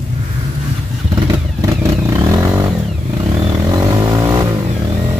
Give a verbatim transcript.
(no speech)